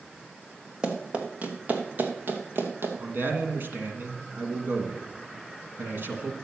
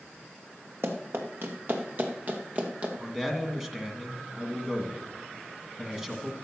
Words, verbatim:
On that understanding, I will go. Can I shuffle?